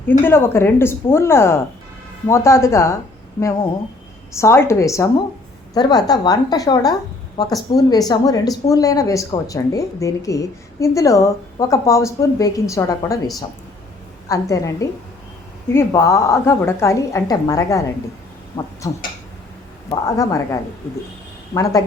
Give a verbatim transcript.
ఇందులో ఒక రెండు స్పూన్ల మోతాదుగా మేము సాల్ట్ వేసాము. తర్వాత వంట సోడా ఒక స్పూన్ వేసాము. రెండు స్పూన్లైనా వేసుకోవచ్చండి దీనికి. ఇందులో ఒక పావు స్పూన్ బేకింగ్ సోడా కూడా వేసాము. అంతేనండి. ఇవి బాగా ఉడకాలి, అంటే మరగాలండి, మొత్తం బాగా మరగాలి. ఇది మన దగ్గర